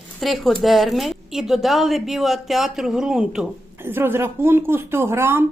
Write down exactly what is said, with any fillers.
триходерми і додали біоактиватор ґрунту з розрахунку сто грам